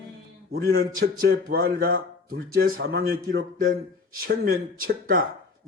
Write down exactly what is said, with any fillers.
우리는 첫째 부활과 둘째 사망에 기록된 생명책과